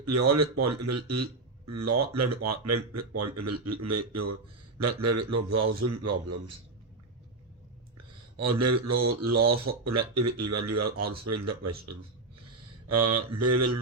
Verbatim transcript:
your responsibility, not the department's responsibility to make sure that there is no browsing problems or there is no loss of connectivity when you are answering the questions. Uh, they will